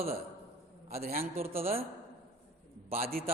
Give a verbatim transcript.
ಅದ, ಅದು ಹೆಂಗೆ ತೋರ್ತದ? ಬಾಧಿತ